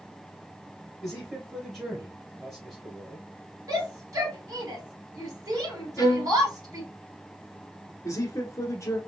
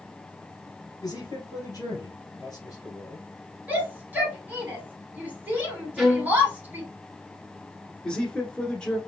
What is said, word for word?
Is he fit for the journey? Asked Mister Ward. Mister Enos, you seem to be lost. Be is he fit for the journey?